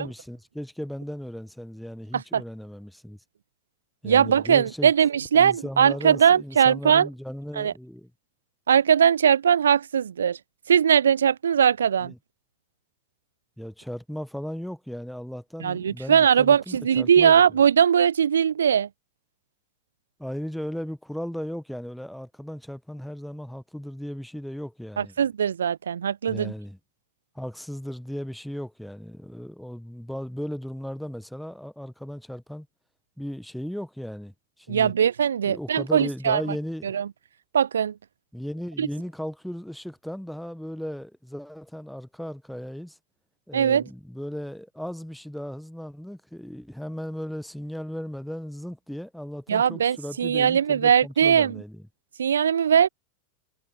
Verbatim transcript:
öğrenememişsiniz. Keşke benden öğrenseniz, yani hiç öğrenememişsiniz. Ya Yani bakın ne gerçek demişler? insanlara, Arkadan çarpan insanların canını hani arkadan çarpan haksızdır. Siz nereden çarptınız? Arkadan. e, ya çarpma falan yok yani, Ya Allah'tan lütfen, ben dikkat arabam ettim de çizildi ya. çarpmadım. Boydan boya çizildi. Ayrıca öyle bir kural da yok yani, öyle arkadan çarpan her zaman haklıdır diye bir şey de yok yani. Haksızdır zaten. Haklıdır. Yani haksızdır diye bir şey yok yani. Ee, O bazı böyle durumlarda mesela a- arkadan çarpan bir şeyi yok yani. Ya Şimdi e, beyefendi, o ben kadar polis ye- daha çağırmak yeni istiyorum. Bakın, yeni polis. yeni kalkıyoruz ışıktan, daha böyle zaten arka arkayayız. Ee, Evet. Böyle az bir şey daha hızlandık. Ee, Hemen böyle sinyal vermeden zınk diye, Allah'tan Ya çok ben süratli değildik, sinyalimi tırda kontrol verdim. edildi. Sinyalimi ver.